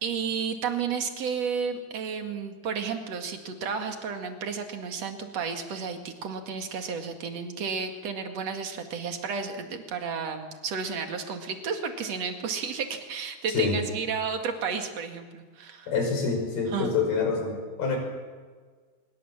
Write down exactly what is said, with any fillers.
Y también es que, em, por ejemplo, si tú trabajas para una empresa que no está en tu país, pues ahí ti- cómo tienes que hacer, o sea, tienen que tener buenas estrategias para, es- de- para solucionar los conflictos, porque si no es imposible que te tengas que Sí, ir a otro país, por ejemplo. eso sí, sí, justo, Ah. tienes razón. Bueno,